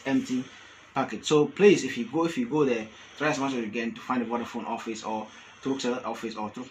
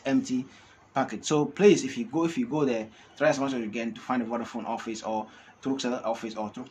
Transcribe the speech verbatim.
empty package. So please, if you go if you go there, try as much as you can to find a Vodafone office or Turkcell office or